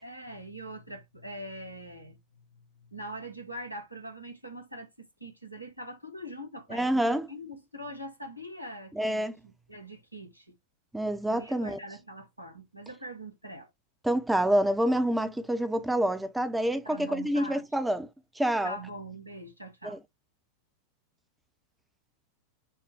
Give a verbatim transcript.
É, e outra, é, na hora de guardar, provavelmente foi mostrado esses kits ali, tava tudo junto. A Aham. quem mostrou já sabia É. que era de kit. Exatamente. Daquela forma. Mas eu pergunto para ela. Então tá, Lana, eu vou me arrumar aqui que eu já vou para a loja, tá? Daí qualquer tá bom, coisa a gente tá. vai se falando. Tchau. Tá bom, um beijo, tchau, tchau. É.